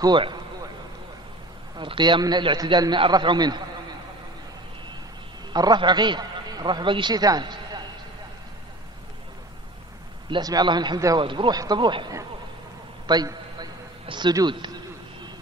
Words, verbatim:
الركوع القيام من الاعتدال من الرفع منه. الرفع غير الرفع باقي شيء ثاني. لا سمع الله من حمده واجب. روح طب روح. طيب السجود